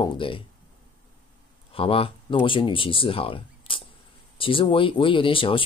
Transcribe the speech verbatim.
的、欸，好吧，那我选女骑士好了。其实我也我也有点想要选。